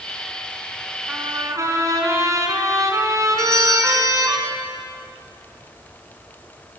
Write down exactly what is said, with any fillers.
(no speech)